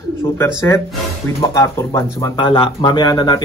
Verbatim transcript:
Super set with MacArthur band. Samantala, mamaya na natin